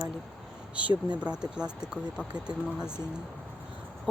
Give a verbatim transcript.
щоб не брати пластикові пакети в магазині.